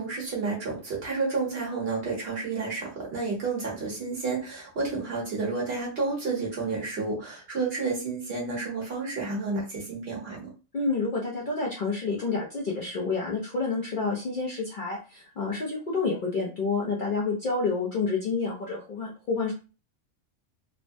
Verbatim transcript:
同事去买种子，他说种菜后呢，对超市依赖少了，那也更讲究新鲜。我挺好奇的，如果大家都自己种点食物，除了吃的新鲜，那生活方式还会有哪些新变化呢？嗯，如果大家都在城市里种点儿自己的食物呀，那除了能吃到新鲜食材，呃，社区互动也会变多。那大家会交流种植经验或者互换互换